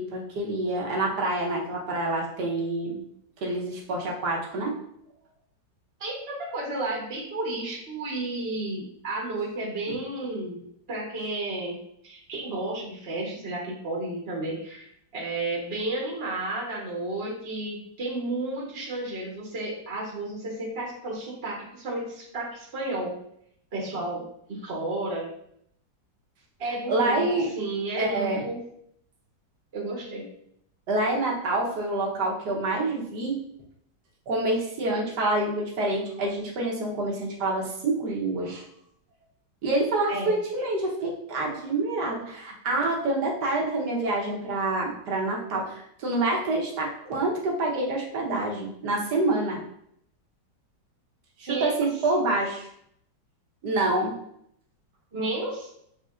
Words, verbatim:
Eu queria. É na praia, né? Aquela praia lá que tem aqueles esportes aquáticos, né? Tanta coisa lá, é bem turístico e à noite é bem para quem é, quem gosta de festa, sei lá, quem pode ir também. É bem animada à noite, tem muito estrangeiro. Você, às ruas, você sempre está escutando sotaque, principalmente sotaque espanhol. Pessoal de fora. É Lá bonito, em, sim, é é, muito. Eu gostei. lá em Natal foi o local que eu mais vi comerciante falar língua diferente. A gente conheceu um comerciante que falava cinco línguas. E ele falava É, fluentemente, eu fiquei admirada. Ah, tem um detalhe da minha viagem pra, pra Natal. Tu não vai acreditar quanto que eu paguei de hospedagem na semana. Chuta assim menos, por baixo. Não, menos.